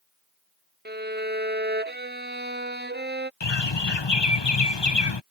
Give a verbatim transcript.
(no speech)